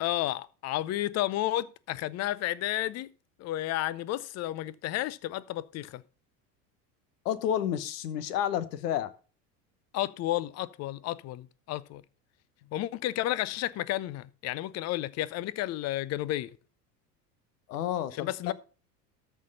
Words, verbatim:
اه عبيط موت، اخدناها في اعدادي، ويعني بص لو ما جبتهاش تبقى انت بطيخة. اطول مش مش اعلى ارتفاع. اطول اطول اطول اطول. وممكن كمان اغششك مكانها، يعني ممكن اقول لك هي في امريكا الجنوبية. اه عشان طب بس استنى. دماغ.